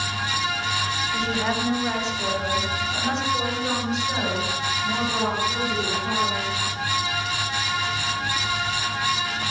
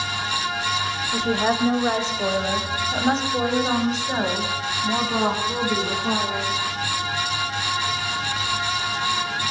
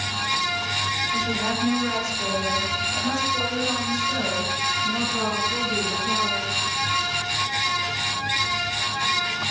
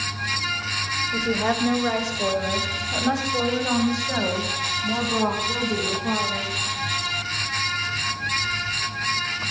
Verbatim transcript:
If you have no rice boiler, but must boil it on the stove, more broth will be required.